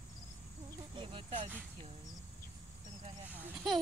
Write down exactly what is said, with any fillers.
伊无走去桥，等在遐下。